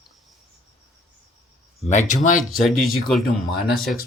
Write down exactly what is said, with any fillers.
Maximize z is equal to minus x